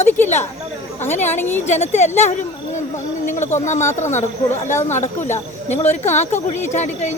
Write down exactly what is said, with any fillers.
സാധിക്കില്ല. അങ്ങനെയാണെങ്കിൽ ഈ ജനത്തെ എല്ലാവരും നിങ്ങൾ കൊന്നാൽ മാത്രം നടക്കുകയുള്ളൂ, അല്ലാതെ നടക്കില്ല. നിങ്ങളൊരു കാക്ക കുഴി ചാടിക്കഴിഞ്ഞാൽ